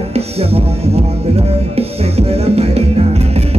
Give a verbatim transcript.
อย่ามองผ่านไปเลยไม่เคยรักใครนาน